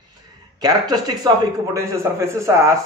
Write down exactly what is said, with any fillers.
Characteristics of equipotential surfaces are